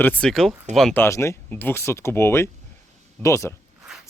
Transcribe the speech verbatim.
Трицикл вантажний, двохсоткубовий дозер.